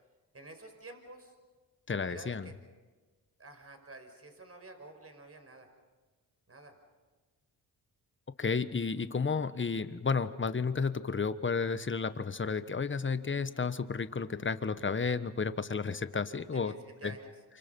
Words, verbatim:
En esos tiempos, Te la ya ves decían. que ajá, tra si eso no había Google, no había nada, nada. Okey, ¿y y cómo? Y bueno, más bien, ¿nunca se te ocurrió poder decirle a la profesora de que: "Oiga, ¿sabe qué? Estaba superrico lo que trajo la otra vez, ¿me pudiera pasar la receta así?" Tenía O, siete eh años.